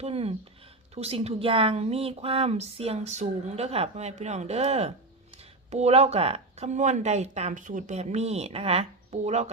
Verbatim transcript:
ทุนทุกสิ่งทุกอย่างมีความเสี่ยงสูงเด้อค่ะพ่อแม่พี่น้องเด้อปูเล่ากะคำนวณได้ตามสูตรแบบนี้นะคะปูเล่ากะ